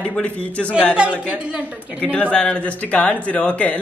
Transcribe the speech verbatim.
അടിപൊളി ഫീച്ചേഴ്സും കാര്യങ്ങളൊക്കെ കിട്ടുന്ന സാധനമാണ്. ജസ്റ്റ് കാണിച്ചു തരാം. ഓക്കെ.